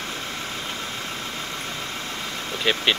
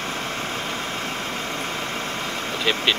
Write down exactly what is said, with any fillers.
โอเคปิด